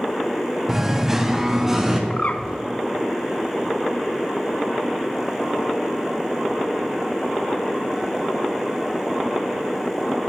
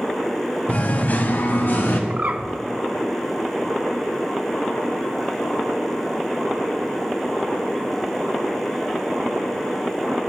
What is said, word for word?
(no speech)